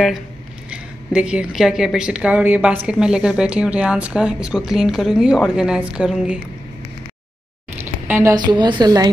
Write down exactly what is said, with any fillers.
देखिए क्या क्या बेडशीट का, और ये बास्केट में लेकर बैठी हूँ रेयांस का, इसको क्लीन करूँगी, ऑर्गेनाइज करूँगी। एंड आज सुबह से लाइन